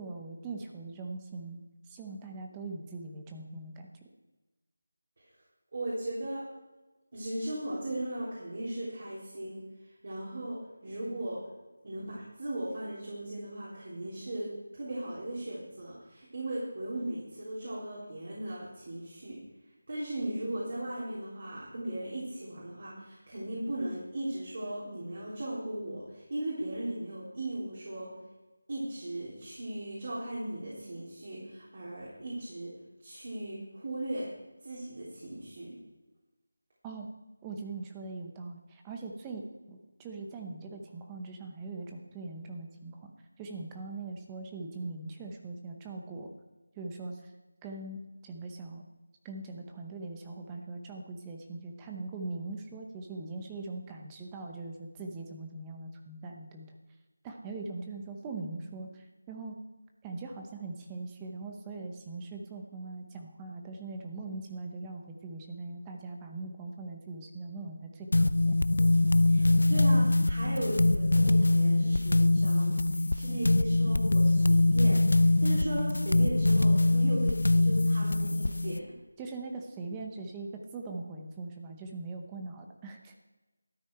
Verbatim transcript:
我为地球的中心，希望大家都以自己为中心的感觉。我觉得人生活最重要肯定是开心，然后如果能把自我放在中间的话，肯定是特别好的一个选择，因为不用每次都照顾到别人的情绪。但是你如果在外面的话，跟别人一起玩的话，肯定不能一直说你们要照顾我，因为别人也没有义务说一直去照看你的情绪，而一直去忽略自己的情绪。哦，我觉得你说的有道理，而且最就是在你这个情况之上，还有一种最严重的情况，就是你刚刚那个说是已经明确说是要照顾，就是说跟整个小跟整个团队里的小伙伴说要照顾自己的情绪，他能够明说，其实已经是一种感知到，就是说自己怎么怎么样的存在，对不对？但还有一种就是说不明说，然后感觉好像很谦虚，然后所有的行事作风啊、讲话啊，都是那种莫名其妙就绕回自己身上，让大家把目光放在自己身上，那种才最讨厌。对啊，还有一个特别讨厌是什么，你知道吗？是那些说我随便，但是说随便之后，他们又会提出他们的意见。就是那个随便只是一个自动回复，是吧？就是没有过脑的。